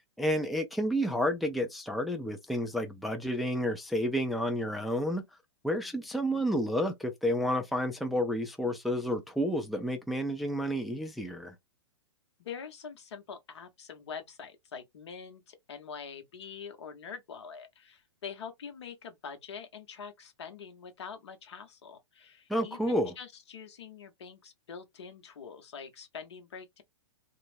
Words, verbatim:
And it can be hard to get started with things like budgeting or saving on your own. Where should someone look if they want to find simple resources or tools that make managing money easier? There are some simple apps and websites like Mint, N Y A B, or NerdWallet. They help you make a budget and track spending without much hassle. Oh, Even cool. just using your bank's built in tools like spending breakdown